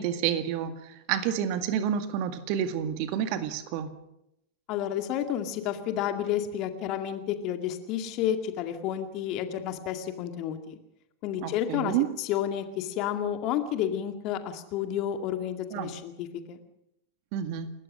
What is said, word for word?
serio, anche se non se ne conoscono tutte le fonti, come capisco? Allora, di solito un sito affidabile spiega chiaramente chi lo gestisce, cita le fonti e aggiorna spesso i contenuti. Quindi Ok. cerca una sezione chi siamo o anche dei link a studio o organizzazioni Ah, scientifiche. mhm.